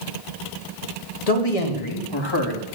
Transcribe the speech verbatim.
Don't be angry or hurt.